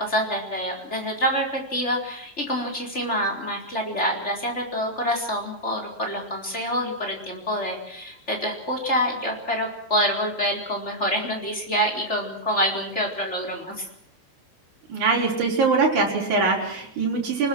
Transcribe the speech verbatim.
cosas desde, desde otra perspectiva y con muchísima más claridad. Gracias de todo corazón por, por los consejos y por el tiempo de, de tu escucha. Yo espero poder volver con mejores noticias y con, con algún que otro logro más. Ay, estoy segura que así será. Y muchísimas